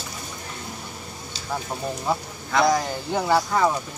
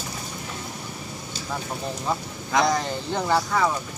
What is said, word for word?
บ้านประมงเนาะแต่เรื่องราคาเป็น